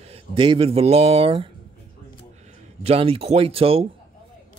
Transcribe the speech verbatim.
David Villar, Johnny Cueto,